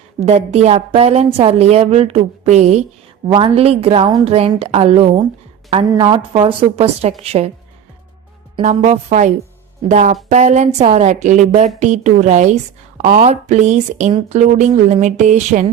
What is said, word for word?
that the appellants are liable to pay only ground rent alone and not for superstructure. Number five. The appellants are at liberty to raise all pleas including limitation